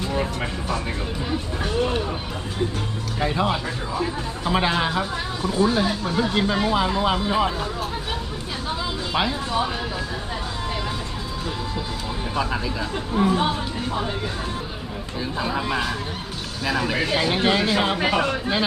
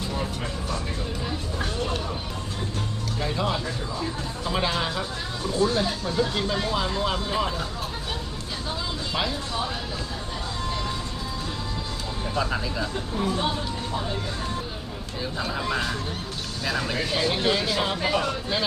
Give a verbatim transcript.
ไก่ทอดธรรมดาครับคุ้นๆเลยเหมือนเพิ่งกินไปเมื่อวานเมื่อวานเพิ่งทอดไปแต่ตอนอัดเล็กเหรอเดี๋ยวสั่งทำมาแนะนำเลยไก่แดงๆนี่ครับ